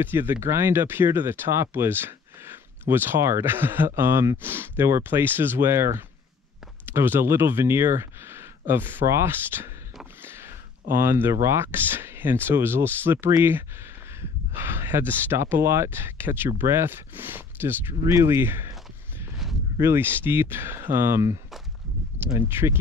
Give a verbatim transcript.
with you, the grind up here to the top was was hard. um, there were places where there was a little veneer of frost on the rocks, and so it was a little slippery. Had to stop a lot, catch your breath. Just really, really steep um, and tricky.